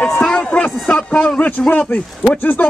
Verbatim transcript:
It's time for us to stop calling rich and wealthy, which is no